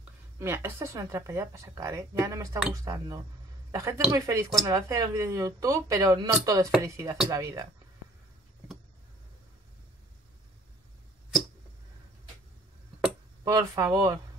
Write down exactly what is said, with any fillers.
Mira, esta es una atrapallada para sacar, ¿eh? Ya no me está gustando. La gente es muy feliz cuando lo hace en los vídeos de YouTube, pero no todo es felicidad en la vida. Por favor.